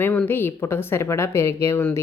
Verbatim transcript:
ఏముంది ఈ పూటకు సరిపడా పెరిగే ఉంది.